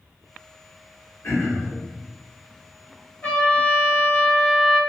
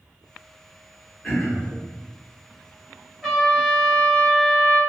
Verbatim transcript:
(no speech)